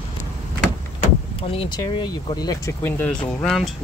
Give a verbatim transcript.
On the interior, you've got electric windows all round.